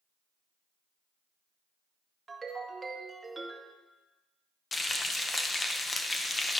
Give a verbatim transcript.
(no speech)